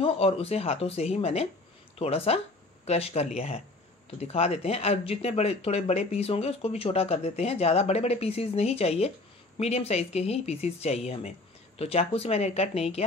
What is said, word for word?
और उसे हाथों से ही मैंने थोड़ा सा क्रश कर लिया है। तो दिखा देते हैं। अब जितने बड़े थोड़े बड़े पीस होंगे उसको भी छोटा कर देते हैं। ज़्यादा बड़े बड़े पीसीज नहीं चाहिए, मीडियम साइज़ के ही पीसीज चाहिए हमें। तो चाकू से मैंने कट नहीं किया,